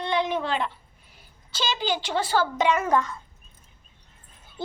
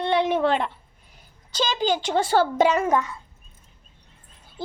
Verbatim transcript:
పిల్లల్ని కూడా చేపియొచ్చుగా శుభ్రంగా.